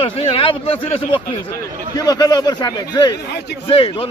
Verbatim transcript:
عابد نصير اسمه وقتين كيما قالوا برشا عباد زايد زايد